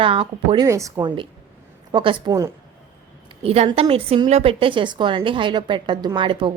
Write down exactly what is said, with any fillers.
ఆకు పొడి వేసుకోండి ఒక స్పూను. ఇదంతా మీరు సిమ్లో పెట్టే చేసుకోవాలండి, హైలో పెట్టద్దు, మాడిపోకూడదు.